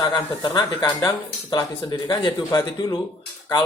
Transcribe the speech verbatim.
akan beternak di kandang setelah disendirikan ya diobati dulu. Kalau